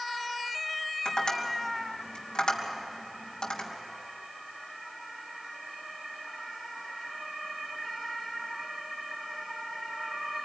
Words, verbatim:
(no speech)